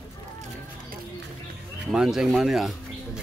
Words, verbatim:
Mancing mania.